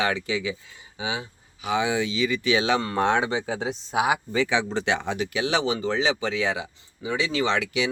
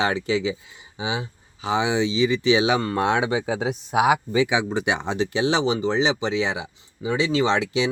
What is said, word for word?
ಅಡಿಕೆಗೆ ಈ ರೀತಿ ಎಲ್ಲ ಮಾಡಬೇಕಾದ್ರೆ ಸಾಕು ಬೇಕಾಗ್ಬಿಡುತ್ತೆ. ಅದಕ್ಕೆಲ್ಲ ಒಂದು ಒಳ್ಳೆ ಪರಿಹಾರ ನೋಡಿ. ನೀವು ಅಡಿಕೆನ